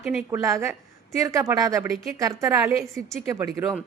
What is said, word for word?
ஆக்கினைக்குள்ளாக தீர்க்கப்படாதபடிக்கு கர்த்தராலே சிட்சிக்கப்படுகிறோம்.